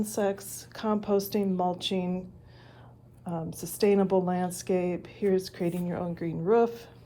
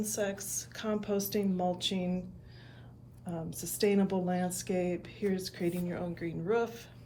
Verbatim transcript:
Insects, composting, mulching, um, sustainable landscape. Here's creating your own green roof.